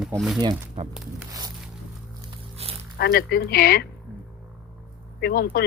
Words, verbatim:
ของไม่เที่ยงครับอันเด็ดตึงแหไปห่มคน